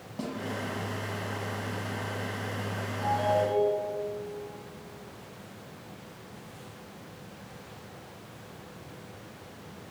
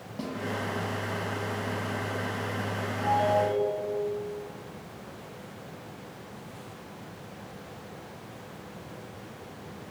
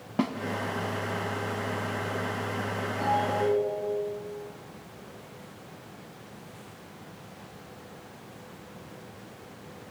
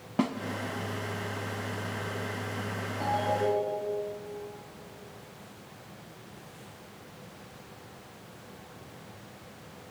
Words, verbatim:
(no speech)